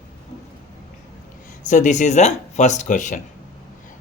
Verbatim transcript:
So this is the first question.